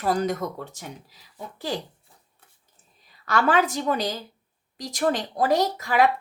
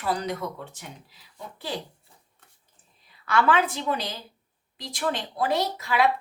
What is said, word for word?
সন্দেহ করছেন। ওকে, আমার জীবনের পিছনে অনেক খারাপ